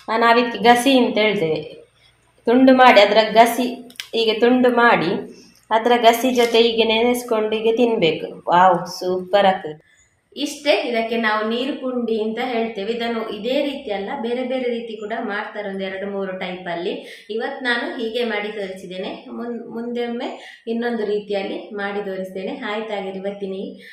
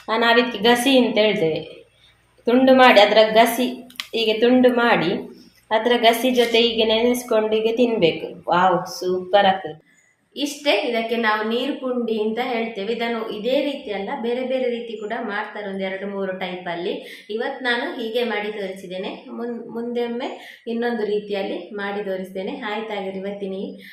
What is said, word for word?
ನಾವು ಇದಕ್ಕೆ ಗಸಿ ಅಂತ ಹೇಳ್ತೇವೆ. ತುಂಡು ಮಾಡಿ ಅದರ ಗಸಿ ಹೀಗೆ ತುಂಡು ಮಾಡಿ ಅದರ ಗಸಿ ಜೊತೆ ಹೀಗೆ ನೆನೆಸ್ಕೊಂಡು ಹೀಗೆ ತಿನ್ನಬೇಕು. ವಾವ್, ಸೂಪರ್ ಆಗ್ತದೆ. ಇಷ್ಟೇ, ಇದಕ್ಕೆ ನಾವು ನೀರು ಪುಂಡಿ ಅಂತ ಹೇಳ್ತೇವೆ. ಇದನ್ನು ಇದೇ ರೀತಿ ಅಲ್ಲ, ಬೇರೆ ಬೇರೆ ರೀತಿ ಕೂಡ ಮಾಡ್ತಾರೆ, ಒಂದು ಎರಡು ಮೂರು ಟೈಪಲ್ಲಿ. ಇವತ್ತು ನಾನು ಹೀಗೆ ಮಾಡಿ ತೋರಿಸಿದ್ದೇನೆ. ಮುನ್ ಮುಂದೊಮ್ಮೆ ಇನ್ನೊಂದು ರೀತಿಯಲ್ಲಿ ಮಾಡಿ ತೋರಿಸ್ತೇನೆ. ಆಯ್ತಾಗಿರಿ ಇವತ್ತಿನ